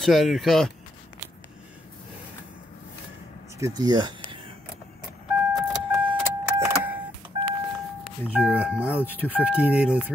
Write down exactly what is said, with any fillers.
Excited car. Let's get the uh, here's your uh, mileage two fifteen eight oh three.